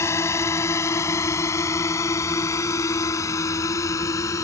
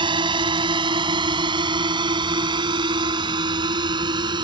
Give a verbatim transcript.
(no speech)